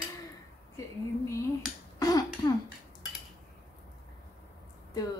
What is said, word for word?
kayak gini. Tuh.